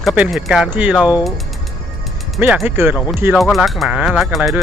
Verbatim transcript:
ก็เป็นเหตุการณ์ที่เราไม่อยากให้เกิดหรอกบางทีเราก็รักหมารักอะไรด้วย